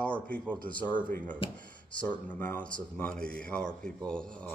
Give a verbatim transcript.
How are people deserving of certain amounts of money? How are people uh,